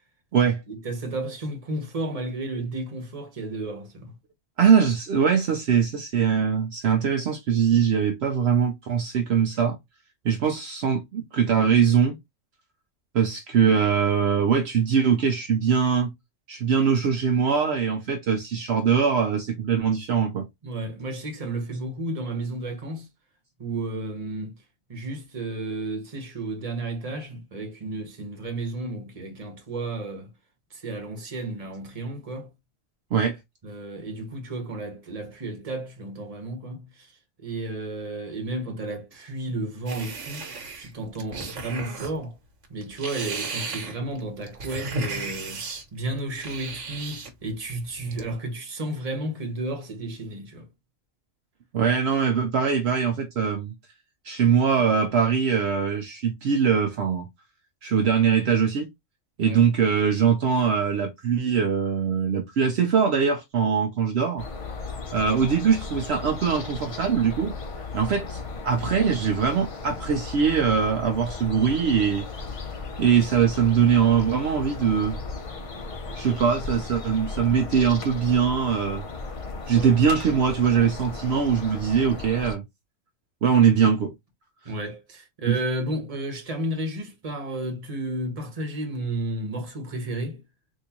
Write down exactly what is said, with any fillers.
Ouais. Et t'as cette impression de confort malgré le déconfort qu'il y a dehors, tu vois. Ah, je- ouais, ça c'est ça c'est euh, c'est intéressant ce que tu dis. J'y avais pas vraiment pensé comme ça, mais je pense sans- que tu as raison parce que euh, ouais, tu te dis ok, je suis bien, je suis bien au chaud chez moi et en fait, euh, si je sors dehors, euh, c'est complètement différent quoi. Ouais, moi je sais que ça me le fait beaucoup dans ma maison de vacances où euh, juste, euh, tu sais, je suis au dernier étage avec une, c'est une vraie maison donc avec un toit, euh, tu sais, à l'ancienne, là en triangle quoi. Ouais, Euh, et du coup, tu vois, quand la, la pluie elle tape, tu l'entends vraiment quoi. Et, euh, et même quand t'as la pluie, le vent et tout, tu t'entends vraiment fort. Mais tu vois, et quand t'es vraiment dans ta couette, euh, bien au chaud et tout, et tu, tu, alors que tu sens vraiment que dehors c'est déchaîné, tu vois. ouais, non, mais pareil, pareil. En fait, euh, chez moi euh, à Paris, euh, je suis pile, euh, enfin, je suis au dernier étage aussi, et Ouais. donc euh, j'entends euh, la pluie, euh, la pluie assez fort d'ailleurs quand quand je dors. Euh, au début, je trouvais ça un peu inconfortable, du coup. Et en fait, après, j'ai vraiment apprécié euh, avoir ce bruit et, et ça, ça me donnait en- vraiment envie de, je sais pas, ça, ça, ça me mettait un peu bien. Euh, j'étais bien chez moi, tu vois, j'avais ce sentiment où je me disais, ok, euh, ouais, on est bien, quoi. Ouais. Euh, bon, euh, je terminerai juste par euh, te partager mon morceau préféré.